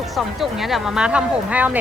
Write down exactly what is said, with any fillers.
สองจุกเนี้ยเดี๋ยวมาม่าทำผมให้ออมเล็ต